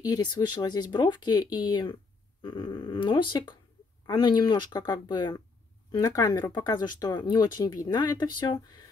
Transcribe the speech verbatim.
Ирис вышила здесь бровки и носик. Оно немножко как бы на камеру показывает, что не очень видно это все.